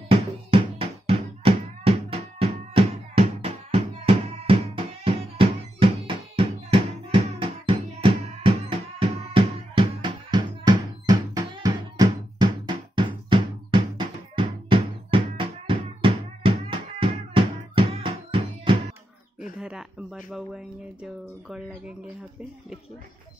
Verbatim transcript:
इधर बरबऊ आएंगे जो गौड़ लगेंगे यहाँ पे, देखिए।